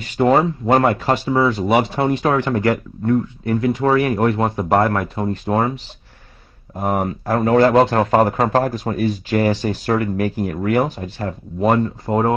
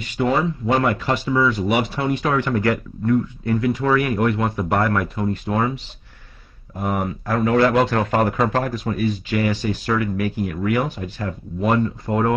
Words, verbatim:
Storm. One of my customers loves Tony Storm. Every time I get new inventory in, he always wants to buy my Tony Storms. Um, I don't know her that well because I don't follow the current product. This one is J S A certed, making it real. So I just have one photo